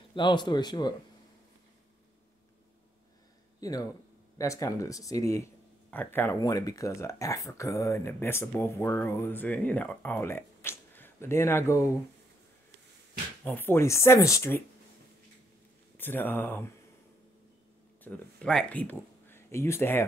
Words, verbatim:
long story short, you know, that's kind of the city I kind of wanted because of Africa and the best of both worlds and, you know, all that. But then I go on forty-seventh Street to the, um, to the black people. It used to have